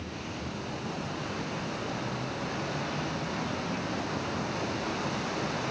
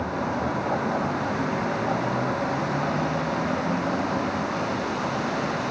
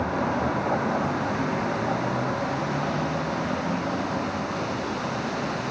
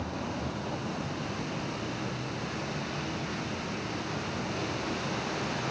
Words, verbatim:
(no speech)